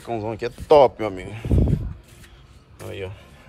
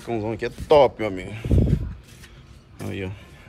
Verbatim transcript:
Cãozão aqui é top, meu amigo. Aí, ó.